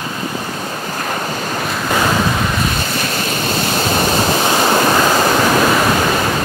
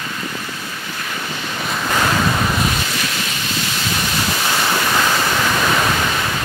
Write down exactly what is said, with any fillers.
(no speech)